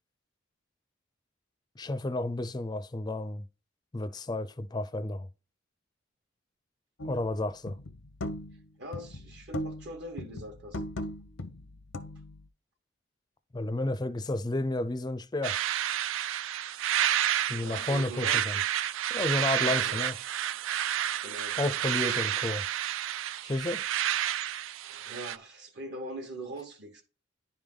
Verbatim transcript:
Schaffen wir noch ein bisschen was und dann wird's Zeit für ein paar Veränderungen. Oder was sagst du? Ja, ich, ich finde, macht schon Sinn, wie du gesagt hast. Weil im Endeffekt ist das Leben ja wie so ein Speer, den du nach vorne pushen kannst. Ja, so eine Art Lanze, ne? Genau. Auspoliert und so. Siehst du? Ja, es bringt aber auch nichts, wenn du rausfliegst.